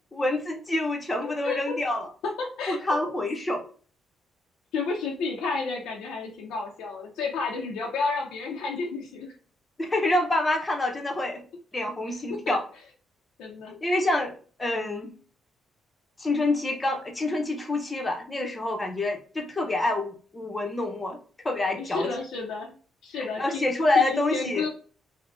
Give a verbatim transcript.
文字记录全部都扔掉了，不堪回首。时不时自己看一下，感觉还是挺搞笑的。最怕就是只要不要让别人看见就行。对，让爸妈看到真的会脸红心跳。真的。因为像嗯，青春期刚青春期初期吧，那个时候感觉就特别爱舞文弄墨，特别爱矫情。是的，是的，是的。然后写出来的东西。